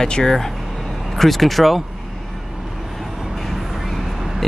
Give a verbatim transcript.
at your cruise control.